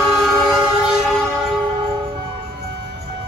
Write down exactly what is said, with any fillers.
(no speech)